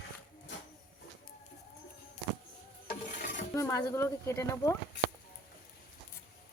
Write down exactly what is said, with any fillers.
মাছগুলোকে কেটে নেবো।